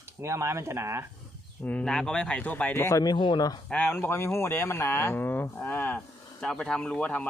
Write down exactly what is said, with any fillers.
เนื้อไม้มันจะหนาหนาก็ไม่ไผ่ทั่วไปเด้ไม่ค่อยมีหู้เนาะอ่ามันบอกว่ามีหู้เด้มันหนาอ่าจะเอาไปทำรั้วทำ